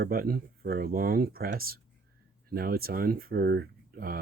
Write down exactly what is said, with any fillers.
button for a long press. Now it's on for uh,